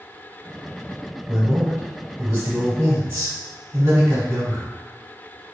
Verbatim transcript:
The moment, Lucille bends, and then I get younger.